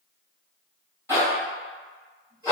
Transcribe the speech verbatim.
(no speech)